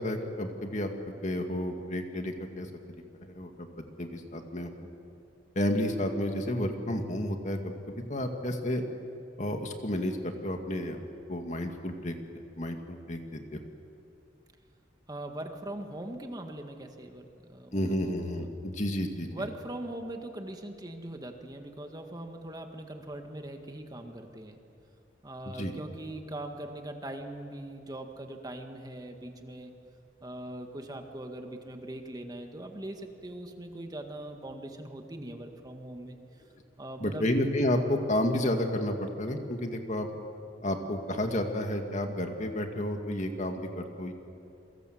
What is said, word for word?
अ, कभी-कभी आप थक गए हो, ब्रेक लेने का कैसा तरीका है? और बच्चे भी साथ में हो, फैमिली साथ में जैसे वर्क फ्रॉम होम होता है कभी-कभी, तो आप कैसे अ, उसको मैनेज करते हो, अपने आप को माइंडफुल ब्रेक माइंडफुल ब्रेक देते हो? वर्क फ्रॉम होम के मामले में कैसे work a, hmm, hmm, hmm, hmm. Ji, ji, ji, ji. Work from home में तो कंडीशन चेंज हो जाती हैं बिकॉज़ ऑफ हम थोड़ा अपने कंफर्ट में रह के ही काम करते हैं। अ, जी। क्योंकि काम करने का टाइम भी जॉब का जो टाइम है बीच में अ, कुछ आपको अगर बीच में ब्रेक लेना है तो आप ले सकते हो, उसमें कोई ज़्यादा बाउंडेशन होती नहीं है वर्क फ्रॉम होम में। अ, बट कहीं न मतलब कहीं आपको काम भी ज़्यादा करना पड़ता है ना, क्योंकि देखो आप आपको कहा जाता है कि आप घर पे बैठे हो तो ये काम भी कर दो।